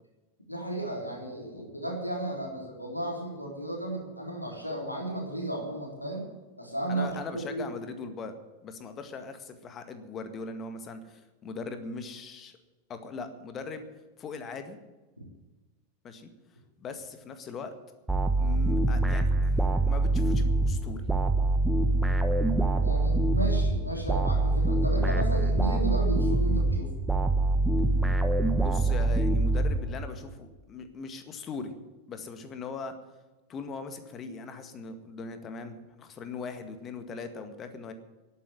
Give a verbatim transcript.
دي حقيقة يعني بجد يعني أنا والله العظيم جوارديولا ده أنا من عشاقه مع إني مدريدي عموما فاهم بس انا أنا انا بشجع بحبه. مدريد والبايرن، بس ما اقدرش اخسف في حق جوارديولا ان هو مثلا مدرب مش أقو... لا مدرب فوق العادي ماشي، بس في نفس الوقت م- يعني ما بتشوفش اسطوري. يعني ماشي ماشي أنا معاك في الفكرة. طب أنت مثلا إيه المدرب الأسطوري اللي أنت بتشوفه؟ بص يعني مدرب اللي انا بشوفه م- مش اسطوري، بس بشوف ان هو طول ما هو ماسك فريقي انا حاسس ان الدنيا تمام، احنا خسرانين واحد واثنين وثلاثه ومتاكد انه